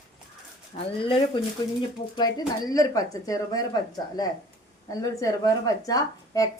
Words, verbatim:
നല്ലൊരു കുഞ്ഞു കുഞ്ഞു പൂക്കളായിട്ട് നല്ലൊരു പച്ച ചെറുപയർ പച്ച അല്ലേ, നല്ലൊരു ചെറുപയർ പച്ച.